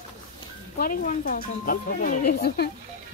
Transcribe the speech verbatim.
What is one thousand?